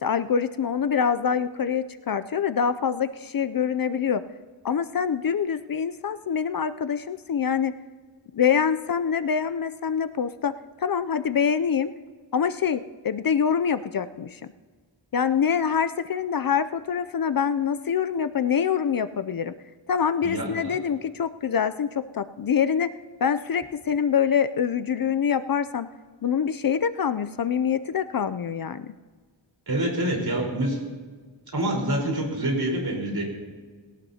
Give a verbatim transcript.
İşte, algoritma onu biraz daha yukarıya çıkartıyor ve daha fazla kişiye görünebiliyor. Ama sen dümdüz bir insansın, benim arkadaşımsın. Yani beğensem ne, beğenmesem ne posta. Tamam, hadi beğeneyim ama şey, bir de yorum yapacakmışım. Yani ne her seferinde her fotoğrafına ben nasıl yorum yapa, ne yorum yapabilirim? Tamam, birisine dedim ki çok güzelsin, çok tatlı. Diğerine ben sürekli senin böyle övücülüğünü yaparsam bunun bir şeyi de kalmıyor, samimiyeti de kalmıyor yani. Evet, evet ya biz ama zaten çok güzel bir yere benzedi.